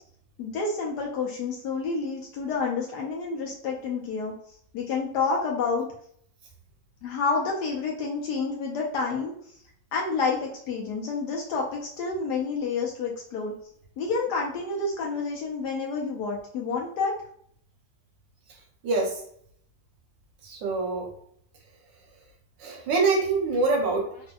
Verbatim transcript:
This simple question slowly leads to the understanding and respect and care. We can talk about how the favorite thing changed with the time and life experience, and this topic still many layers to explore. We can continue this conversation whenever you want. You want that? Yes. So when I think more about